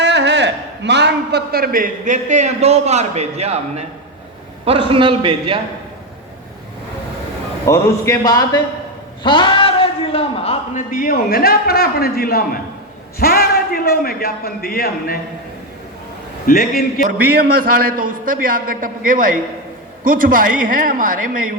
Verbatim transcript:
है मांग पत्र भेज देते हैं, दो बार भेजा हमने, पर्सनल भेजा, और उसके बाद सारे जिला में आपने दिए होंगे ना, अपने अपने जिला में, सारे जिलों में ज्ञापन दिए हमने, लेकिन और बीएमएस वाले तो उससे भी आगे टपके भाई। कुछ भाई हैं हमारे में